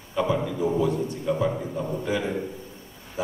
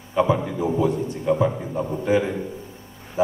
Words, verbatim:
ca partid de opoziție, ca partid la putere,